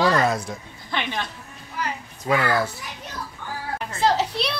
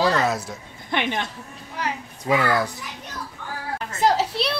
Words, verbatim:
Winterized it. I know. Why? It's winterized. So if you